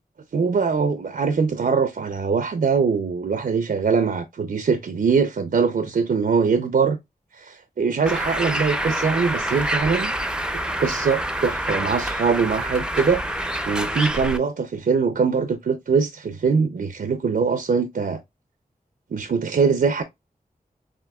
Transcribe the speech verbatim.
وبقى عارف انت اتعرف على واحدة، والواحدة دي شغالة مع بروديوسر كبير، فاداله فرصته ان هو يكبر. مش عايز احرق لك باقي القصة يعني، بس هي فعلا قصة تحفة. معاه صحابه ومعاه حاجات كده. وفي كام لقطة في الفيلم وكام برضه بلوت تويست في الفيلم بيخلوك اللي هو أصلا أنت مش متخيل إزاي حق.